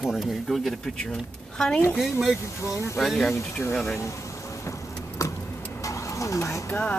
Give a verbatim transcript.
Corner here. Go get a picture, honey. Honey? Okay, make it corner. Right here. I can just turn around right here. Oh my God.